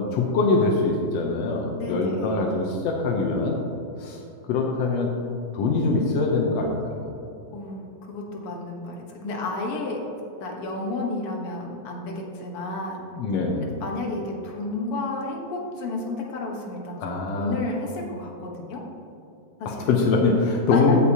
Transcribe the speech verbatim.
조건이 될 수 있잖아요. 여가 네네. 가지고 시작하기 위한. 그렇다면 돈이 좀 있어야 되는 거 아닐까요? 어 그것도 맞는 말이죠. 근데 아예 나 영원히 일하면 안 되겠지만 네. 만약에 이게 돈과 행복 중에 선택하라고 했으면 일단 저는 아. 돈을 했을 것 같거든요. 아 사실. 잠시만요. 돈